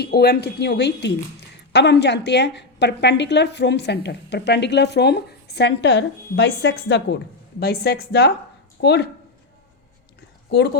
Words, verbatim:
O M कितनी हो गई, तीन। अब हम जानते हैं perpendicular from centre, perpendicular from centre bisects the code, bisects the code, code को